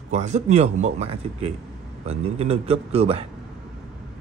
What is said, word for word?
qua rất nhiều mẫu mã thiết kế và những cái nâng cấp cơ bản